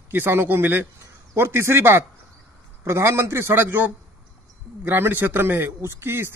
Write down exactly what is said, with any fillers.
किसानों को मिले। और तीसरी बात, प्रधानमंत्री सड़क जो ग्रामीण क्षेत्र में है उसकी